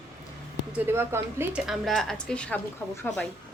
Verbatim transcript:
পুজো দেওয়া কমপ্লিট। আমরা আজকে সাবু খাবো সবাই।